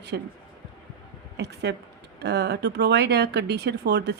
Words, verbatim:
action except uh, to provide a condition for the